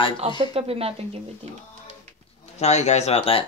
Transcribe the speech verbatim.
I'll pick up your map and give it to you. Sorry guys about that.